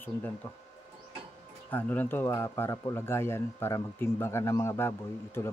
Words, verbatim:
Sundan to. Ano lang to, uh, para po lagayan, para magtimbang ka ng mga baboy. Ito lang